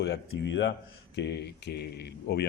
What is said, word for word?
de actividad que, que obviamente